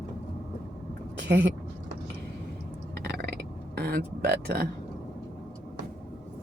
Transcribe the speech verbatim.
Okay. All right. That's better.